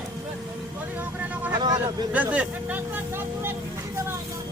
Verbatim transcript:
Halo, halo,